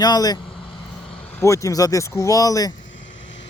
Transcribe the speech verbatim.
Потім задискували,